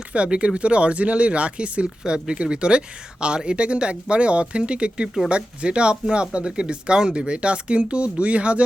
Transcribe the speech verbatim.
ফ্যাব্রিকের ভিতরে, অরিজিনালি রাখি সিল্ক ফ্যাব্রিকের ভিতরে। আর এটা কিন্তু একবারে অথেন্টিক একটি প্রোডাক্ট যেটা আপনারা আপনাদেরকে ডিসকাউন্ট দেবে। এটা আজ কিন্তু দুই হাজার